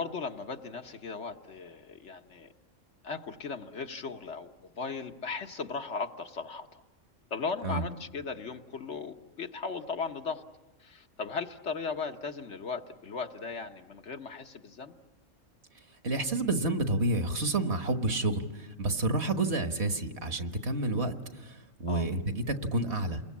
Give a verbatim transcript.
برضه لما بدي نفسي كده وقت آه، يعني اكل كده من غير شغل او موبايل بحس براحة اكتر صراحة. طب لو انا ما اه عملتش كده اليوم كله بيتحول طبعا لضغط. طب هل في طريقة بقى التزم للوقت بالوقت ده يعني من غير ما احس بالذنب؟ الإحساس بالذنب طبيعي خصوصا مع حب الشغل، بس الراحة جزء أساسي عشان تكمل وقت اه. وإنتاجيتك تكون أعلى.